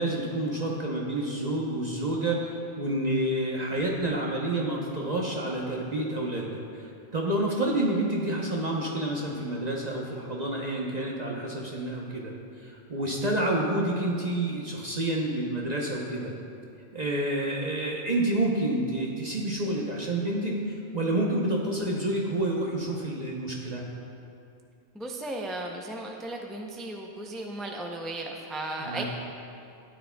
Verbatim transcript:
لازم تكون مشاركة ما بين الزوج والزوجة، وإن حياتنا العملية ما تطغاش على تربية أولادنا. طب لو نفترض إن بنتِك دي حصل معاها مشكلة مثلًا في المدرسة أو في الحضانة أيًا كانت على حسب سنها وكده، واستدعى وجودِك أنتِ شخصيًا للمدرسة وكده، آآ أنتِ ممكن ت تسيبي شغلِك عشان بنتِك، والّا ممكن بتتصلي بزوجِك هو يروح يشوف ال المشكلة؟ بُص، هي زي ما قُلت لك بنتي وجوزي هُم الأولوية، فأي إمم.